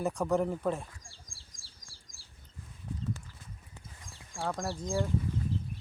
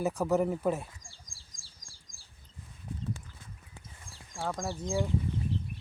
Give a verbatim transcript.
એટલે ખબર નહીં પડે આપણે જઈએ